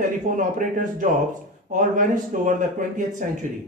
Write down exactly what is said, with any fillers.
telephone operators' jobs all vanished over the twentieth century.